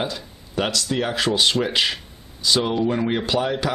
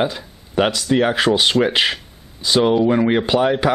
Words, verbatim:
That's the actual switch. So when we apply power